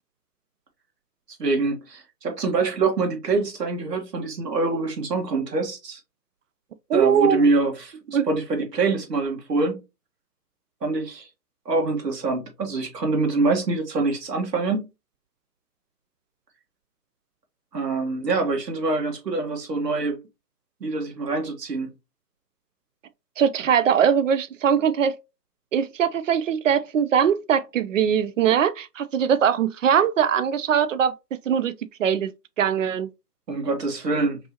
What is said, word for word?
Deswegen ich habe zum Beispiel auch mal in die Playlist reingehört von diesen Eurovision Song Contest. Da wurde Uh. mir auf Spotify die Playlist mal empfohlen. Fand ich auch interessant. Also, ich konnte mit den meisten Liedern zwar nichts anfangen ähm, ja, aber ich finde es immer ganz gut, einfach so neue Lieder sich mal reinzuziehen. Total. Der Eurovision Song Contest ist ja tatsächlich letzten Samstag gewesen, ne? Hast du dir das auch im Fernseher angeschaut oder bist du nur durch die Playlist gegangen? Um Gottes Willen.